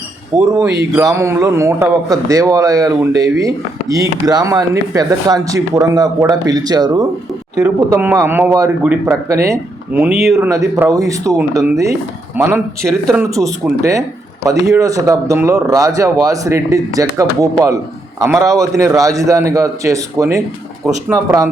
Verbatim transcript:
పూర్వం ఈ గ్రామంలో నూట ఒక్క దేవాలయాలు ఉండేవి. ఈ గ్రామాన్ని పెదకాంచీపురంగా కూడా పిలిచారు. తిరుపతమ్మ అమ్మవారి గుడి ప్రక్కనే మునియేరు నది ప్రవహిస్తూ ఉంటుంది. మనం చరిత్రను చూసుకుంటే పదిహేడవ శతాబ్దంలో రాజా వాసిరెడ్డి జగ్గ భూపాల్ అమరావతిని రాజధానిగా చేసుకొని కృష్ణా ప్రాంతం